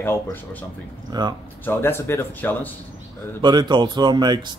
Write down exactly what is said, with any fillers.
helpers or something. Yeah. So that's a bit of a challenge. Uh, but it also makes